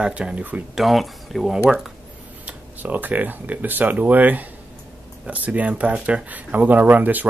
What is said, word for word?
factor, and if we don't, it won't work. So okay, get this out the way. That's the impactor, and we're gonna run this right